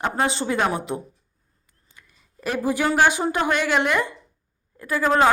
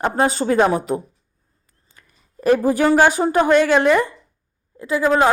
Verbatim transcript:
আপনার সুবিধা মতো। এই ভুজঙ্গাসনটা হয়ে গেলে এটাকে বলে